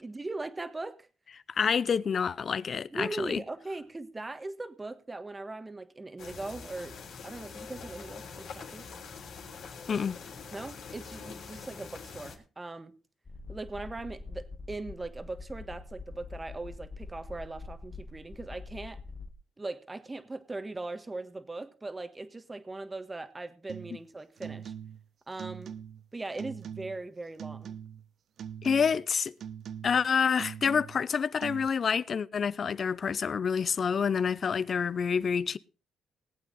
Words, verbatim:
Did you like that book? I did not like it, really? Actually. Okay, because that is the book that whenever I'm in like in Indigo, or I don't know, do you guys have Indigo? Mm-mm. No? It's just, it's just like a bookstore. Um, like whenever I'm in, the, in like a bookstore, that's like the book that I always like pick off where I left off and keep reading, because I can't like I can't put thirty dollars towards the book, but like it's just like one of those that I've been meaning to like finish. Um, but yeah, it is very, very long. It uh there were parts of it that I really liked, and then I felt like there were parts that were really slow, and then I felt like they were very, very cheap.